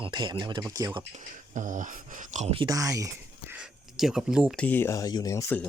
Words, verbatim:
ของแถมเนี่ยมันจะมาเกี่ยวกับเอ่อของที่ได้เกี่ยวกับรูปที่เอ่ออยู่ในหนังสือ